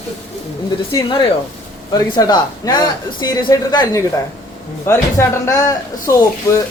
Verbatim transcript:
എന്തൊരു സീന്നറിയോ വർഗീസ് ചേട്ടാ, ഞാൻ സീരിയസ് ആയിട്ടൊരു കാര്യം ചോദിക്കട്ടെ. വർഗീസ് ചേട്ടന്റെ സോപ്പ്